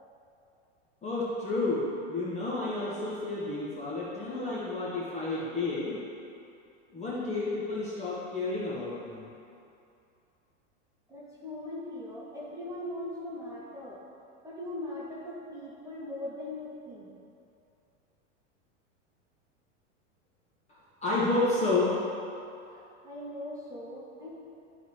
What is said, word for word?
Oh, true. You know, I also fear being forgotten. Like, what if I did? One day people stop caring about me. That's human fear. Everyone wants to matter, but you matter to people more than you think. I hope so. I hope so. And